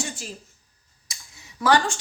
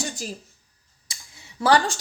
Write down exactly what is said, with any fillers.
মানুষটা